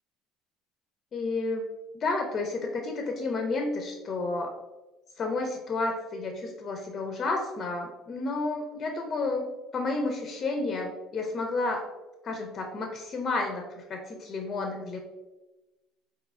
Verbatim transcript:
И да, то есть это какие-то такие моменты, что в самой ситуации я чувствовала себя ужасно, но я думаю, по моим ощущениям, я смогла, скажем так, максимально превратить лимон в ли